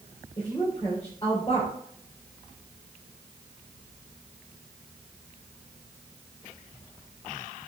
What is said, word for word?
If you approach, I'll bark.